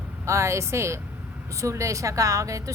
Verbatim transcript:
ऐसे शुभ लेशा का आ गए तो